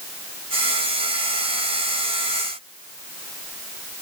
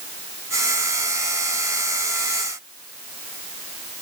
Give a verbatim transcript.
(no speech)